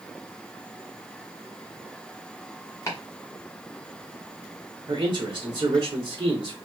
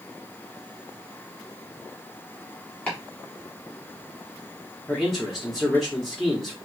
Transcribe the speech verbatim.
Her interest in Sir Richmond's schemes